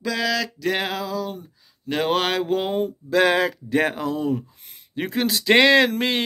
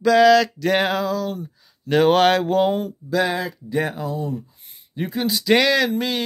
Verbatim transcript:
back down. No, I won't back down. You can stand me